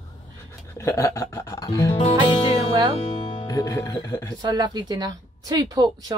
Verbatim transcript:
How you doing? Well? So lovely dinner. Two pork chops.